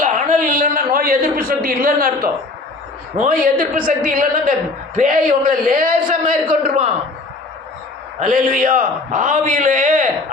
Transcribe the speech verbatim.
அனல் இல்லைன்னா நோய் எதிர்ப்பு சக்தி இல்லைன்னு அர்த்தம். நோய் எதிர்ப்பு சக்தி இல்லைன்னா இந்த பேய் உங்களை லேசாக மாதிரி கொண்டுருவான். அல்லேலூயா. ஆவியிலே